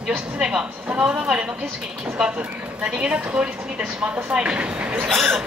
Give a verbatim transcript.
義経が笹川流れの景色に気づかず何気なく通り過ぎてしまった際に義経と